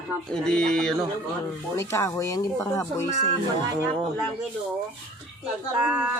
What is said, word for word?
Hindi, ano. May kahoy, ang yung panghaboy sa iyo. Oo.